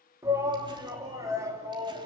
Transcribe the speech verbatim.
(no speech)